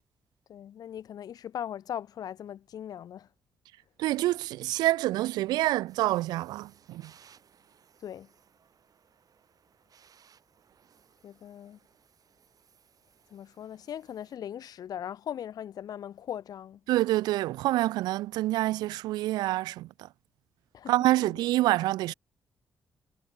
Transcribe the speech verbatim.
对，那你可能一时半会儿造不出来这么精良的。对，就只先只能随便造一下吧。对，觉得怎么说呢？先可能是临时的，然后后面然后你再慢慢扩张。对对对，后面可能增加一些树叶啊什么的。刚开始第一晚上得。